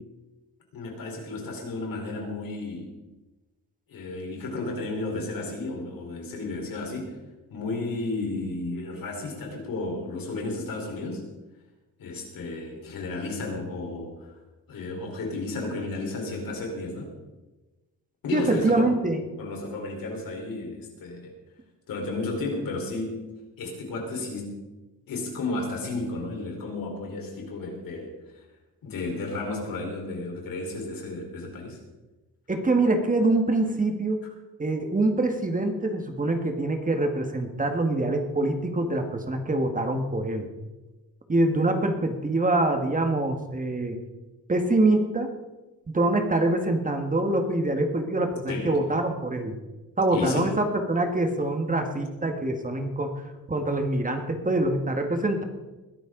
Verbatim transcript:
Me parece que lo está haciendo de una manera muy, eh, y creo que nunca tenía miedo de ser así o, o de ser evidenciado así, muy racista, tipo los sureños de Estados Unidos, este, que generalizan o eh, objetivizan o criminalizan ciertas etnias, ¿no? Sí, no sé, efectivamente. Con los afroamericanos ahí este, durante mucho tiempo, pero sí, este cuate sí es, es como hasta cínico, ¿no? El, el cómo apoya ese tipo de, de, de, de ramas por ahí, de, de creencias de ese, de ese país. Es que mira, que de un principio eh, un presidente se supone que tiene que representar los ideales políticos de las personas que votaron por él. Y desde una perspectiva, digamos, eh, pesimista, Trump está representando los ideales políticos de las personas sí. que votaron por él. Está votando a esas personas que son racistas, que son en, contra los inmigrantes, pues los está representando.